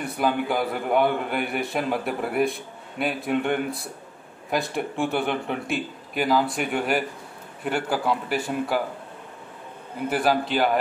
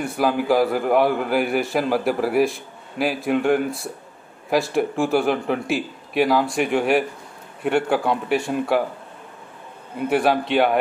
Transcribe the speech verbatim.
Islamic organisation Madhya Pradesh ने children's fest दो हज़ार बीस के नाम से जो है कीरत का कंपटीशन का इंतज़ाम किया है।